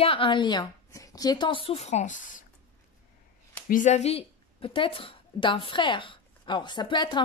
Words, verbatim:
Il y a un lien qui est en souffrance vis-à-vis peut-être d'un frère. Alors, ça peut être un